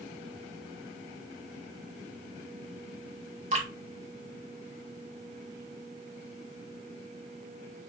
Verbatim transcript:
(no speech)